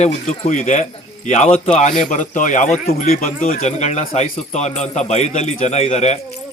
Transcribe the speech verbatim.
ಉದ್ದಕ್ಕೂ ಇದೆ. ಯಾವತ್ತು ಆನೆ ಬರುತ್ತೋ, ಯಾವತ್ತು ಹುಲಿ ಬಂದು ಜನಗಳನ್ನ ಸಾಯಿಸುತ್ತೋ ಅನ್ನೋಂಥ ಭಯದಲ್ಲಿ ಜನ ಇದ್ದಾರೆ.